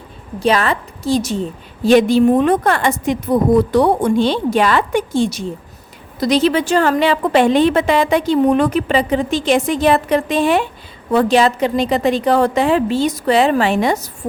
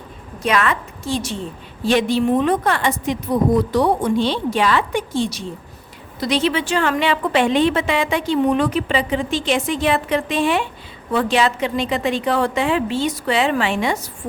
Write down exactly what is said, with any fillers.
ज्ञात कीजिए। यदि मूलों का अस्तित्व हो तो उन्हें ज्ञात कीजिए। तो देखिए बच्चों, हमने आपको पहले ही बताया था कि मूलों की प्रकृति कैसे ज्ञात करते हैं। वह ज्ञात करने का तरीका होता है बी स्क्वायर माइनस